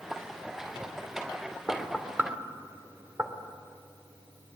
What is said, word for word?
(no speech)